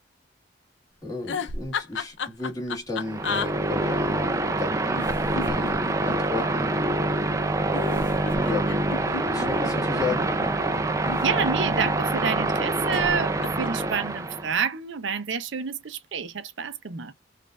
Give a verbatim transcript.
Äh, und ich würde mich dann, äh, dann antworten. Ja, hast du noch was dazu sagen? Ja, nee, danke für dein Interesse, für die spannenden Fragen. War ein sehr schönes Gespräch, hat Spaß gemacht.